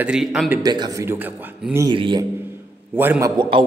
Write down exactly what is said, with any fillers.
C'est-à-dire an bɛ bɛɛ ka video kɛ quoi ni rien wari ma bɔ aw